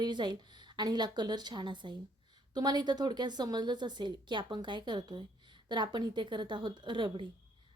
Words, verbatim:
जाईल आणि हिला कलर छान असा येईल. तुम्हाला इथं थोडक्यात समजलंच असेल की आपण काय करतो आहे. तर आपण इथे करत आहोत रबडी.